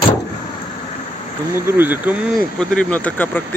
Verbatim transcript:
Тому, друзі, кому потрібна така практична